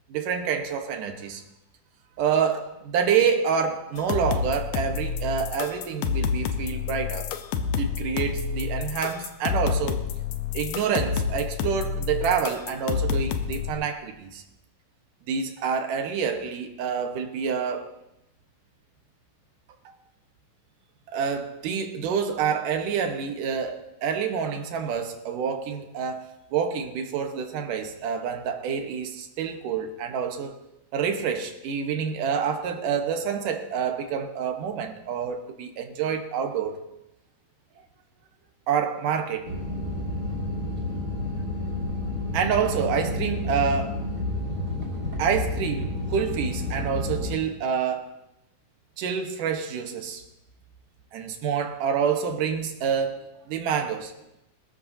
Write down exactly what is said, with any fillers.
different kinds of energies. Uh, the day are no longer every uh, everything will be feel brighter. It creates the enhance and also ignorance, explore the travel and also doing the fun activities. These are earlierly uh, will be a Uh, the those are early early uh, early morning summers uh, walking uh, walking before the sunrise uh, when the air is still cold and also refresh evening uh, after uh, the sunset uh, become a moment or to be enjoyed outdoor or market and also ice cream uh, ice cream kulfis and also chill uh, chill fresh juices and smart or also brings uh, the mangoes